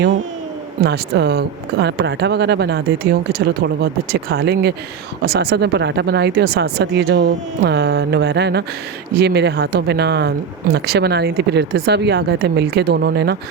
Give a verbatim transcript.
हूँ नाश्ता पराठा वगैरह बना देती हूँ कि चलो थोड़ा बहुत बच्चे खा लेंगे, और साथ साथ मैं पराठा बनाई थी और साथ साथ ये जो नुवैरा है ना, ये मेरे हाथों पे ना नक्शे बना रही थी। फिर इर्तिज़ा भी आ गए थे, मिलके दोनों ने ना